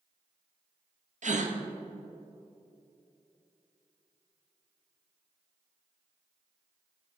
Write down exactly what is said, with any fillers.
(no speech)